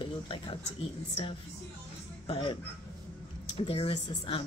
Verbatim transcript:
food, like how to eat and stuff. But there was this um